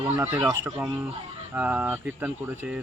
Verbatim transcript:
জগন্নাথের অষ্টকম কীর্তন করেছে,